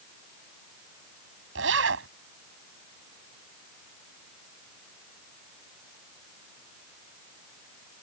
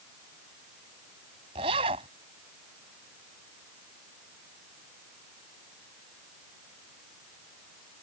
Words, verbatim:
(no speech)